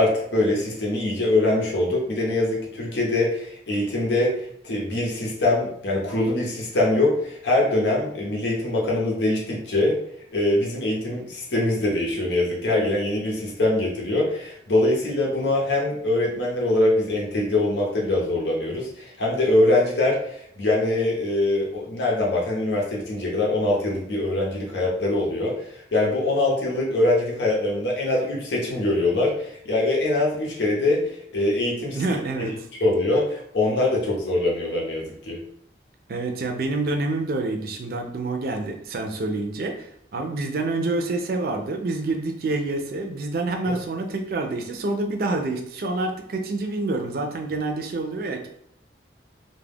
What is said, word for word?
Artık böyle sistemi iyice öğrenmiş olduk. Bir de ne yazık ki Türkiye'de eğitimde bir sistem, yani kurulu bir sistem yok. Her dönem Milli Eğitim Bakanımız değiştikçe bizim eğitim sistemimiz de değişiyor ne yazık ki. Her gelen yeni bir sistem getiriyor. Dolayısıyla buna hem öğretmenler olarak biz entegre olmakta biraz zorlanıyoruz. Hem de öğrenciler, yani e, nereden baksan üniversite bitinceye kadar on altı yıllık bir öğrencilik hayatları oluyor. Yani bu on altı yıllık öğrencilik hayatlarında en az üç seçim görüyorlar. Yani en az üç kere de e, eğitim sistemi oluyor. Onlar da çok zorlanıyorlar ne yazık ki. Evet ya, benim dönemim de öyleydi. Şimdi aklıma o geldi sen söyleyince. Abi bizden önce ÖSS vardı. Biz girdik Y G S. Bizden hemen sonra tekrar değişti. Sonra da bir daha değişti. Şu an artık kaçıncı bilmiyorum. Zaten genelde şey oluyor ya.